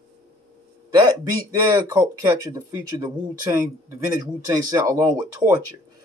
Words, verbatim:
That beat there captured the feature the Wu-Tang, the vintage Wu-Tang sound, along with Torture.